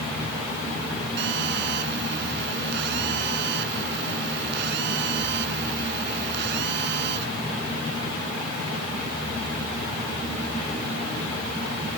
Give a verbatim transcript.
(no speech)